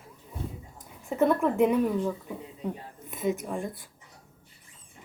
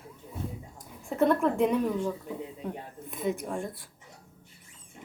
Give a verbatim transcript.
Sakınlıkla denemeyin uzaklık. Saçmalık.